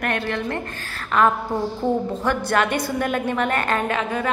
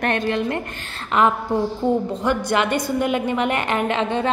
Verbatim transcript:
है रियल में आपको बहुत ज़्यादा सुंदर लगने वाला है। एंड अगर